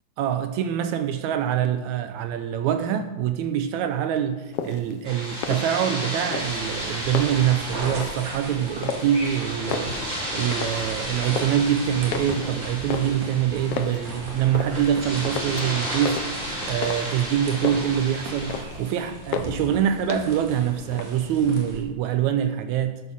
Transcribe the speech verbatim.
اه تيم مثلا بيشتغل على ال- آه، على الواجهه، وتيم بيشتغل على ال- ال- التفاعل بتاع ال- البرنامج نفسه، اللي هو الصفحات اللي بتيجي ال- ال- الايقونات دي بتعمل ايه، طب الايقونه دي بتعمل ايه، طب ال- لما حد يدخل باسورد ويدوس آه، تسجيل دخول ايه اللي بيحصل. وفي ح- آه، شغلنا احنا بقى في الواجهه نفسها، الرسوم وال- والوان الحاجات.